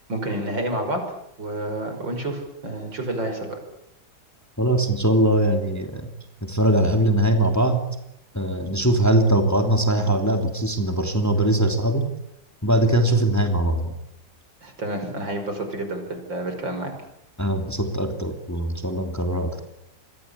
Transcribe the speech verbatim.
ممكن النهائي مع بعض و... ونشوف نشوف إيه اللي هيحصل بقى. خلاص ان شاء الله يعني نتفرج على قبل النهائي مع بعض. آه، نشوف هل توقعاتنا صحيحة ولا لا بخصوص ان برشلونة وباريس هيصعدوا، وبعد كده نشوف النهائي مع بعض. تمام، أنا حقيقي اتبسطت جدا بال- بالكلام معاك. انا انبسطت اكتر وان شاء الله نكررها اكتر.